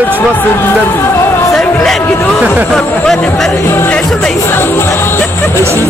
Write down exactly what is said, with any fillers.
Şubat sevgililer günü. Sevgililer günü. Ben de İstanbul'da.